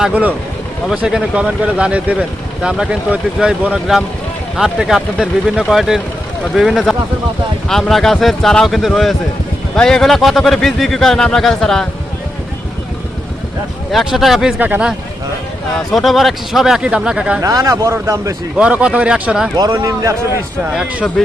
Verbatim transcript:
এগুলো অবশ্যই এখানে কমেন্ট করে জানিয়ে দেবেন। তা আমরা কিন্তু ঐতিহ্যবাহী বনগ্রাম হাট থেকে আপনাদের বিভিন্ন কোয়ালিটির বিভিন্ন আমরা গাছের চারাও কিন্তু রয়েছে। ভাই এগুলো কত করে পিস বিক্রি করেন আমরা গাছের চারা? একশো টাকা পিস কাকা না? ছোট বড় সব একই দাম না কাকা? না না, বড়র দাম বেশি। বড় কত করে? একশো না? বড় নিম্ন একশো বিশ টাকা। একশো বিশ